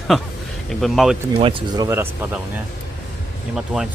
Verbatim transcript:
Jakby mały mi łańcuch z rowera spadał, nie? Nie ma tu łańcucha.